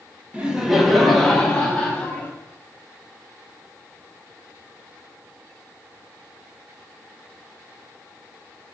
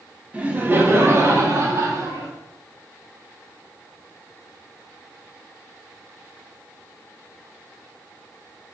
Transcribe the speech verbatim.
(no speech)